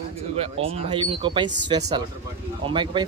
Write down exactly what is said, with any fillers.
ओम भाई को स्पेशल ओम भाई को